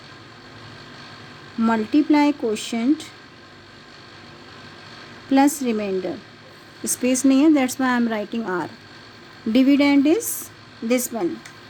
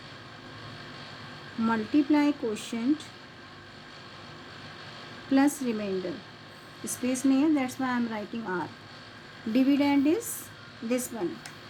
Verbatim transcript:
Multiply quotient plus remainder, space नहीं है, that's why I am writing are. Dividend is this one.